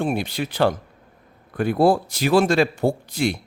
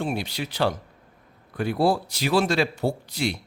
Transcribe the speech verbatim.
학독립 실천, 그리고 직원들의 복지,